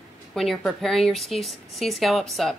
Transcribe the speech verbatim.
when you're preparing your sea scallops up.